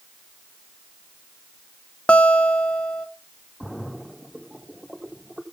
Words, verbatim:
(no speech)